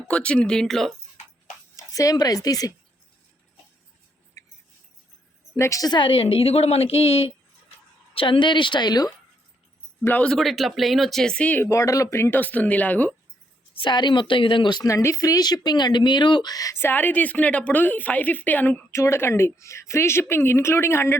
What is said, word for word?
వచ్చింది దీంట్లో same price తీసి. నెక్స్ట్ శారీ అండి, ఇది కూడా మనకి చందేరి స్టైలు. బ్లౌజ్ కూడా ఇట్లా ప్లెయిన్ వచ్చేసి బార్డర్లో ప్రింట్ వస్తుంది ఇలాగూ. శారీ మొత్తం ఈ విధంగా వస్తుందండి. ఫ్రీ షిప్పింగ్ అండి. మీరు శారీ తీసుకునేటప్పుడు ఫైవ్ ఫిఫ్టీ అను చూడకండి, ఫ్రీ షిప్పింగ్ ఇంక్లూడింగ్ హండ్రెడ్